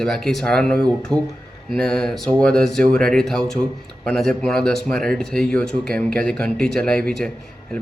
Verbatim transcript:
બાકી સાડા નવે ઉઠું ને સવા દસ જેવું રેડી થાઉં છું, પણ આજે પોણા દસમાં રેડી થઈ ગયો છું કેમ કે આજે ઘંટી ચલાવી છે એટલે